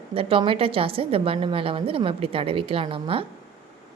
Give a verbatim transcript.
இந்த டொமேட்டோ சாஸை இந்த பன்னு மேலே வந்து நம்ம இப்படி தடவிக்கலாம். நம்ம